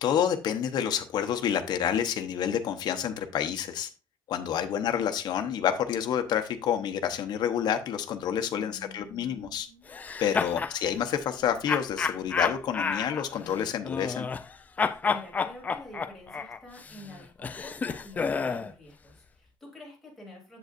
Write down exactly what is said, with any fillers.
Todo depende de los acuerdos bilaterales y el nivel de confianza entre países. Cuando hay buena relación y bajo riesgo de tráfico o migración irregular, los controles suelen ser los mínimos. Pero si hay más desafíos de seguridad o economía, los controles se endurecen. Mira, creo que la diferencia está en la responsabilidad y los riesgos. ¿Tú crees que tener